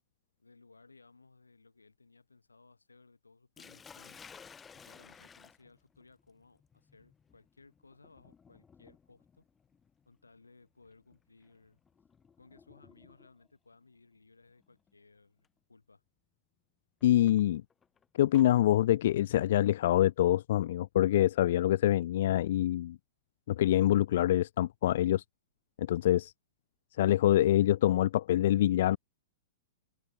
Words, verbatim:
del lugar, digamos, de lo que él tenía pensado hacer, de todo su tutorial, el tutorial cómo hacer cualquier cosa bajo cualquier costo, con tal de poder cumplir, con que sus amigos realmente puedan vivir libres de cualquier culpa. ¿Y qué opinas vos de que él se haya alejado de todos sus amigos porque sabía lo que se venía y no quería involucrarles tampoco a ellos? Entonces se alejó de ellos, tomó el papel del villano.